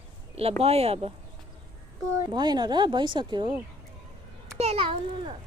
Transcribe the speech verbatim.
ल भयो अब भएन र भइसक्यो